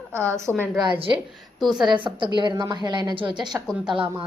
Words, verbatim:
സുമൻ രാജ്, തൂസര സപ്തകിൽ വരുന്ന മഹിള എന്ന് ചോദിച്ചാൽ ശകുന്തള.